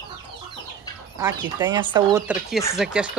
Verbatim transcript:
Aqui tem essa outra aqui, esses aqui acho que